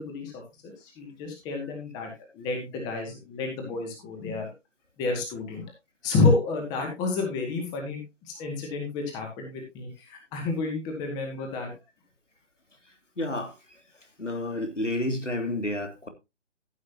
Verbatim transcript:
police officers, she just tell them that let the guys, let the boys go. They are they are student. So uh, that was a very funny incident which happened with me. I'm going to remember that. Yeah, the ladies driving, they are